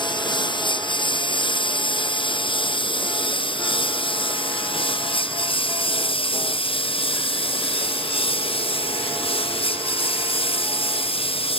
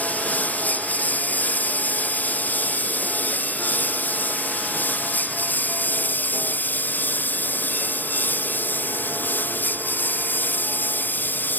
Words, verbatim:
(no speech)